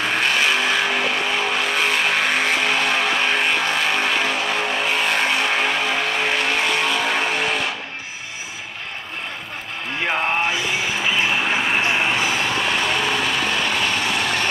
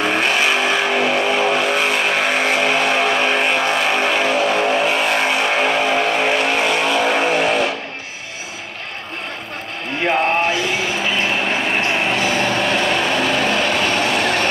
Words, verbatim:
(no speech)